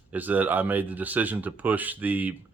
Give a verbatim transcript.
is that I made the decision to push the